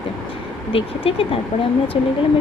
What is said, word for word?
দেখে দেখে তারপরে আমরা চলে গেলাম